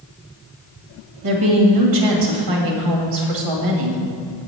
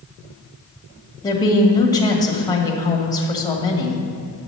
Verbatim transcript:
There being no chance of finding homes for so many.